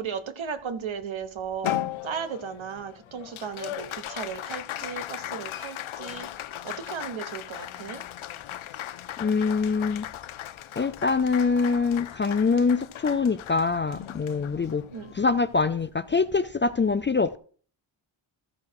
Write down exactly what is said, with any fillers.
우리 어떻게 갈 건지에 대해서 짜야 되잖아. 교통수단을 뭐 기차를 탈지, 버스를 탈지 어떻게 하는 게 좋을 것 같아? 음, 일단은 강릉, 속초니까 뭐 우리 뭐 응. 부산 갈 거 아니니까 케이티엑스 같은 건 필요 없.